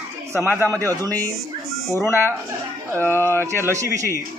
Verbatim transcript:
समाजामध्ये अजूनही कोरोना च्या लसीविषयी